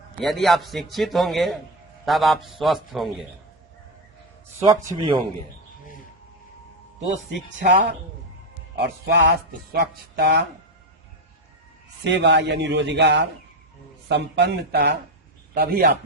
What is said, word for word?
यदि आप शिक्षित होंगे तब आप स्वस्थ होंगे, स्वच्छ भी होंगे। तो शिक्षा और स्वास्थ्य, स्वच्छता, सेवा यानी रोजगार, संपन्नता, तभी आप